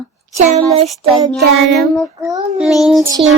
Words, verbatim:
సమస్త జ్ఞానముకు మించిన